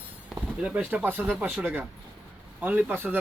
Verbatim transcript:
এটা প্রাইসটা পাঁচ হাজার পাঁচশো টাকা, অনলি পাঁচ হাজার।